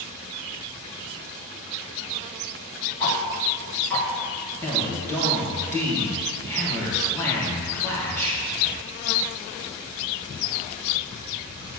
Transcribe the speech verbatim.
L, Dom, D, Hammer, Slam, Clash.